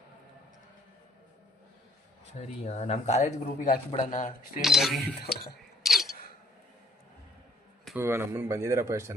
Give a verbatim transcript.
ಸರಿಯಾ, ನಮ್ಮ college ಗ್ರೂಪಿಗೆ ಹಾಕಿಬಿಡೋಣ stream ಬಗ್ಗೆ. ನಮ್ಮನ್ನು ಬಂದಿದ್ದಾರಪ್ಪ ಎಷ್ಟು ಜನ.